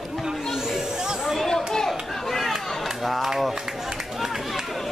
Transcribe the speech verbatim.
Bravo.